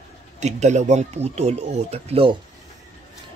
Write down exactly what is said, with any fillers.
tig dalawang putol o tatlo.